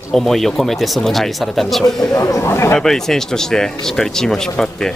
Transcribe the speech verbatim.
思いを込めてその字にされたんでしょう。はい、やっぱり選手としてしっかりチームを引っ張って